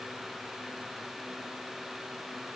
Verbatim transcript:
(no speech)